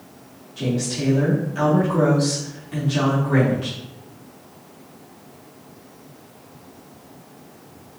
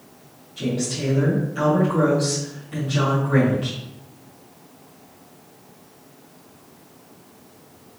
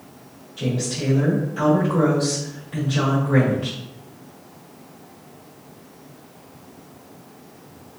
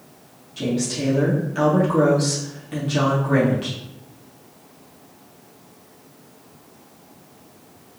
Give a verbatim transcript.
James Taylor, Albert Gross, and John Grant.